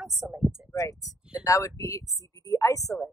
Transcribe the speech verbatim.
isolated. Right. And that would be C B D isolate.